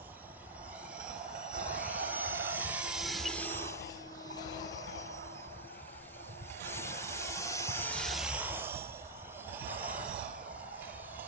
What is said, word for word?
(no speech)